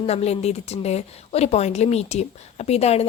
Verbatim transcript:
നമ്മൾ എന്ത് ചെയ്തിട്ടുണ്ട്, ഒരു പോയിന്റിൽ മീറ്റ് ചെയ്യും. അപ്പോൾ ഇതാണ്